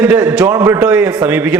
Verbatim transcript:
John ബ്രിട്ടോയെ സമീപിക്കുന്നു.